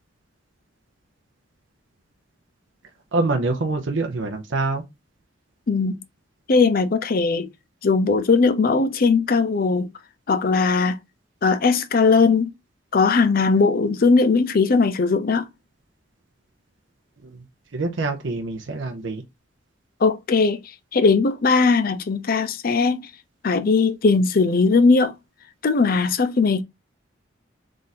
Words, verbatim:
Ơ mà nếu không có dữ liệu thì phải làm sao? Ừ. Thế thì mày có thể dùng bộ dữ liệu mẫu trên Kaggle hoặc là uh, Sklearn, có hàng ngàn bộ dữ liệu miễn phí cho mày sử dụng đó. Ừ. Thì tiếp theo thì mình sẽ làm gì? Ok, thế đến bước ba là chúng ta sẽ phải đi tiền xử lý dữ liệu. Tức là sau khi mày